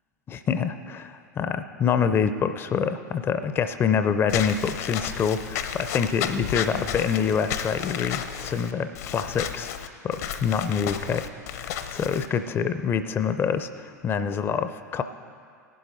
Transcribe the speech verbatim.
Yeah. Uh, none of these books were, I, don't, I guess we never read any books in school, but I think it, you do that a bit in the U S, right? You read some of the classics, but not in the U K. So it was good to read some of those. And then there's a lot of co